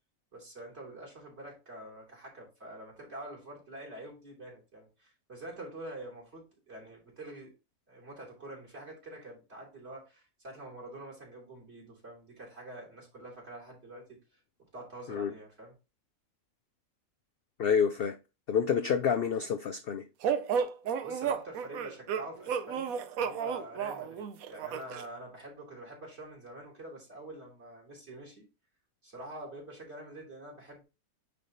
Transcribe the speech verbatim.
بس انت ما بتبقاش واخد بالك ك- كحكم، فلما ترجع بقى للفار تلاقي العيوب دي بانت يعني. بس زي ما انت بتقول هي المفروض يعني بتلغي متعة الكورة، ان في حاجات كده كانت بتعدي، اللي هو ساعة لما مارادونا مثلا جاب جون بايده، فاهم؟ دي كانت حاجة الناس كلها فاكراها لحد دلوقتي وبتقعد تهزر مم. عليها، فاهم؟ ايوه فاهم. طب انت بتشجع مين اصلا في اسبانيا؟ بص انا اكتر فريق بشجعه في اسبانيا هو ريال مدريد. يعني انا انا بحب كنت بحب برشلونة من زمان وكده، بس اول لما ميسي مشي الصراحة بقيت بشجع ريال مدريد، لان انا بحب